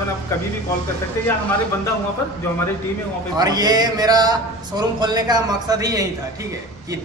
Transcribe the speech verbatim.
आप कभी भी कॉल कर सकते हैं या हमारे बंदा वहाँ पर जो हमारी टीम है वहाँ पे। और ये मेरा शोरूम खोलने का मकसद ही यही था, ठीक है, कि